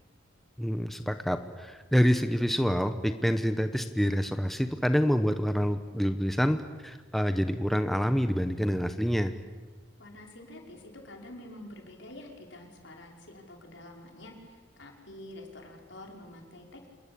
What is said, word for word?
Hmm, sepakat. Dari segi visual, pigmen sintetis di restorasi itu kadang membuat warna lu di lukisan, eee, jadi kurang alami dibandingkan dengan aslinya. Warna sintetis itu kadang memang berbeda ya di transparansi atau kedalamannya, tapi restorator memakai teknik